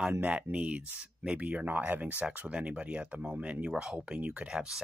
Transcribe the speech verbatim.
unmet needs. Maybe you're not having sex with anybody at the moment and you were hoping you could have sex